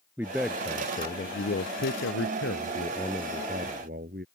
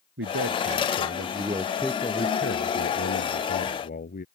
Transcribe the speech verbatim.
We beg, kind sir, that you will take every care of your ornamental body while we